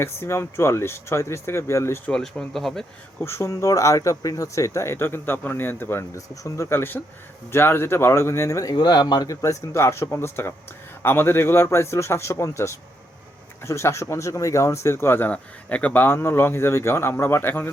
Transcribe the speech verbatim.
Maximum চুয়াল্লিশ, ছয়ত্রিশ থেকে বিয়াল্লিশ চুয়াল্লিশ পর্যন্ত হবে। খুব সুন্দর আরেকটা প্রিন্ট হচ্ছে এটা, এটাও কিন্তু আপনারা নিয়ে নিতে পারেন। খুব সুন্দর কালেকশন, যার যেটা ভালো লাগবে নিয়ে নেবেন। এগুলো মার্কেট প্রাইস কিন্তু আটশো পঞ্চাশ টাকা, আমাদের রেগুলার প্রাইস ছিল সাতশো পঞ্চাশ। আসলে সাতশো পঞ্চাশ টাকা এই গাউন সেল করা যায় না, একটা বাউন্ন লং হিসাবে গাউন আমরা, বাট এখন